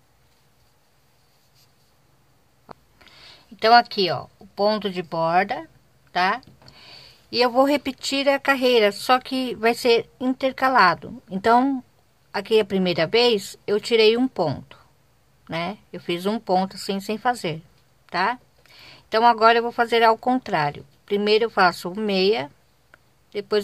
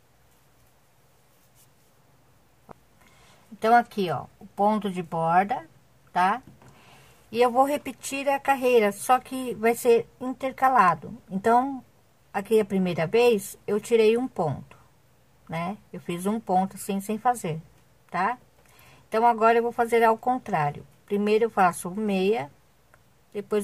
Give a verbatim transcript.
Então, aqui, ó, o ponto de borda, tá? E eu vou repetir a carreira, só que vai ser intercalado. Então, aqui a primeira vez, eu tirei um ponto, né? Eu fiz um ponto assim, sem fazer, tá? Então, agora eu vou fazer ao contrário. Primeiro eu faço meia, depois